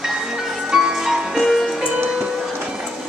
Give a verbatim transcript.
(no speech)